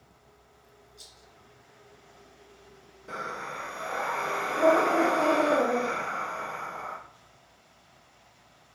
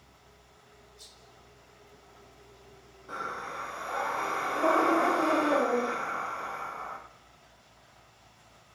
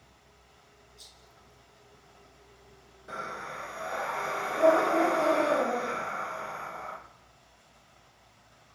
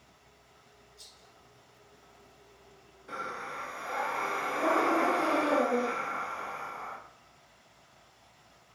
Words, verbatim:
(no speech)